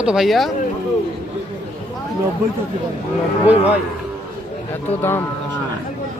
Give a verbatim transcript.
তো ভাইয়া নব্বই ভাই এত দাম।